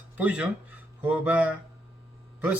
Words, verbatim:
보이죠? 호바, 버스